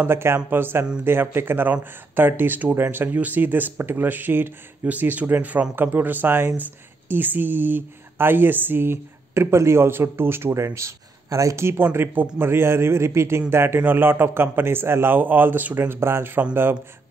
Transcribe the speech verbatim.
on the campus, and they have taken around thirty students. And you see this particular sheet, you see students from computer science, E C E, I S C, Triple E, also two students. And I keep on re re repeating that, you know, a lot of companies allow all the students branch from the